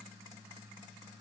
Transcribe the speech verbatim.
(no speech)